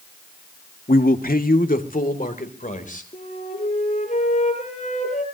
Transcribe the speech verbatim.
We will pay you the full market price.